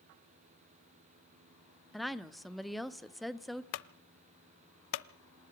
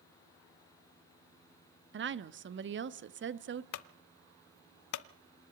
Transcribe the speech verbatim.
And I know somebody else that said so.